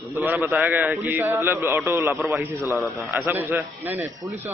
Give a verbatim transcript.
दोबारा बताया गया है कि मतलब ऑटो लापरवाही से चला रहा था, ऐसा कुछ है? नहीं नहीं, पुलिस